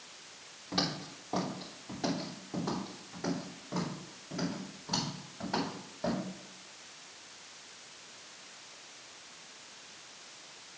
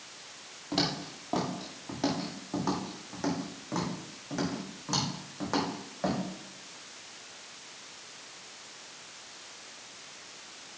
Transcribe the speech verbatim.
(no speech)